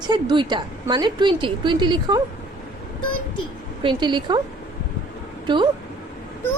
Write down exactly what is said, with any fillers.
হচ্ছে দুইটা মানে টোয়েন্টি টোয়েন্টি লিখো টোয়েন্টি টোয়েন্টি লিখো টু